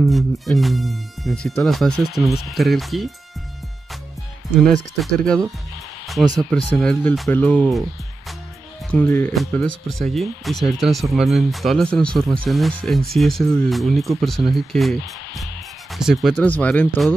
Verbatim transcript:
En, en, en todas las fases tenemos que cargar aquí. Una vez que está cargado, vamos a presionar el del pelo, el pelo de Super Saiyajin, y se va a ir transformando en todas las transformaciones. En sí es el único personaje que, que se puede transformar en todo.